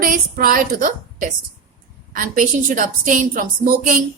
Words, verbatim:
days prior to the test. And patient should abstain from smoking,